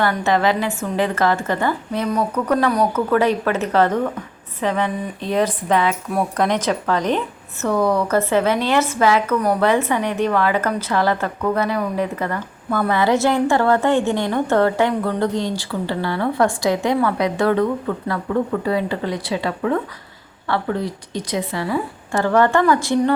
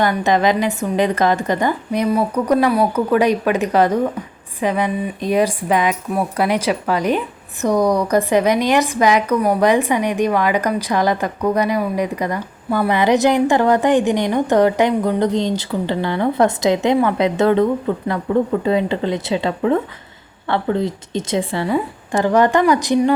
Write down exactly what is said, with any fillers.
అంత అవేర్నెస్ ఉండేది కాదు కదా. మేము మొక్కుకున్న మొక్కు కూడా ఇప్పటిది కాదు, సెవెన్ ఇయర్స్ బ్యాక్ మొక్కనే చెప్పాలి. సో ఒక సెవెన్ ఇయర్స్ బ్యాక్ మొబైల్స్ అనేది వాడకం చాలా తక్కువగానే ఉండేది కదా. మా మ్యారేజ్ అయిన తర్వాత ఇది నేను థర్డ్ టైం గుండు గీయించుకుంటున్నాను. ఫస్ట్ అయితే మా పెద్దోడు పుట్టినప్పుడు పుట్టు వెంట్రుకలు ఇచ్చేటప్పుడు అప్పుడు ఇచ్చేసాను. తర్వాత మా చిన్న